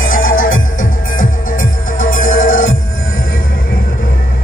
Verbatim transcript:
(no speech)